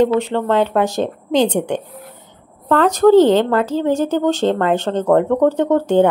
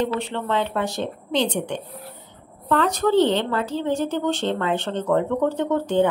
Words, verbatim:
বসলো মায়ের পাশে মেঝেতে। পা ছড়িয়ে মাটির মেঝেতে বসে মায়ের সঙ্গে গল্প করতে করতে